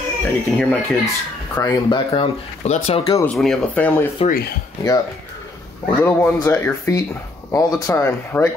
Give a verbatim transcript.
And you can hear my kids crying in the background. But that's how it goes when you have a family of three. You got little ones at your feet all the time, right?